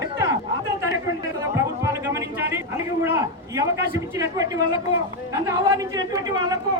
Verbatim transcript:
ఆదా తరగతి ప్రభుత్వాలు గమనించాలి. అలాగే కూడా ఈ అవకాశం ఇచ్చినటువంటి వాళ్లకు, నన్ను ఆహ్వానించినటువంటి వాళ్లకు